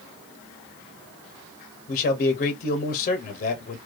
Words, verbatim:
We shall be a great deal more certain of that with